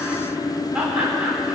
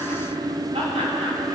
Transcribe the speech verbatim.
(no speech)